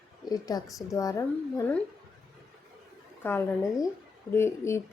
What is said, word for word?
ఈ టక్స్ ద్వారా మనం కాలర్ అనేది ఇప్పుడు ఈ